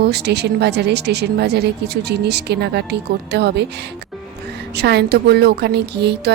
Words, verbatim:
Station বাজারে station বাজারে কিছু জিনিস কেনাকাটি করতে হবে। সায়ন্ত বলল ওখানে গিয়েই তো